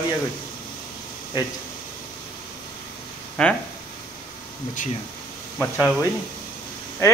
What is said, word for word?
गया कोई एच हैं मच्छियाँ मच्छा कोई नहीं।